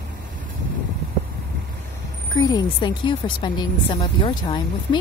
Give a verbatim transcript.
Greetings, thank you for spending some of your time with me.